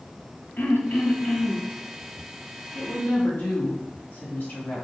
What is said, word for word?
It will never do, said Mister Rabbit.